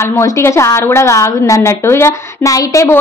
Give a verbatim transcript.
Almost ఇక చారు కూడా కాగుంది అన్నట్టు. ఇక నైటే